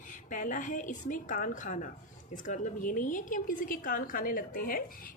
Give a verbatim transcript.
पहला है इसमें कान खाना। इसका मतलब ये नहीं है कि हम किसी के कान खाने लगते हैं,